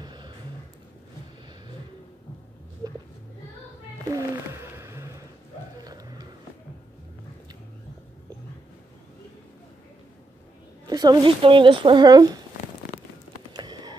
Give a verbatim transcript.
So I'm just doing this for her.